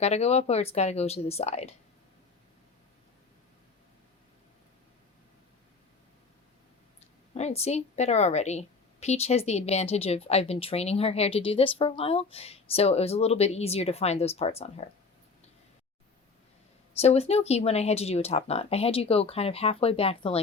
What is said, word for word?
Gotta go up or it's gotta go to the side. Alright, see? Better already. Peach has the advantage of I've been training her hair to do this for a while, so it was a little bit easier to find those parts on her. So with Noki, when I had you do a top knot, I had you go kind of halfway back the length